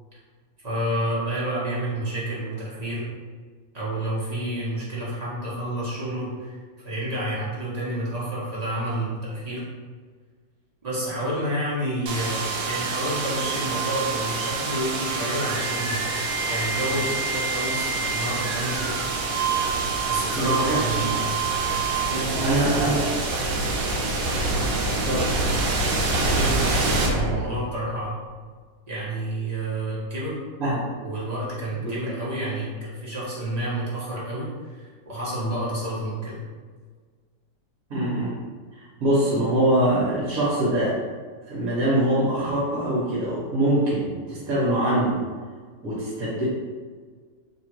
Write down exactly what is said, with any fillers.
فده بقى بيعمل مشاكل وتأخير، أو لو في مشكلة في حد خلص شغله فيرجع يعدله تاني متأخر، فده عمل تأخير. بس حاولنا يعني يعني حاولت أمشي الموضوع بشكل ودي شوية عشان يعني الجو لسه كده كويس ونعرف نكمل، بس في برضه يعني الموضوع بصراحة يعني آه، كبر، والوقت كان كبر قوي، يعني كان في شخص ما متأخر قوي وحصل بقى تصادم وكده. فاهم. بص، ما هو الشخص ده مادام هو مأخرك أوي كده ممكن تستغنوا عنه وتستبدله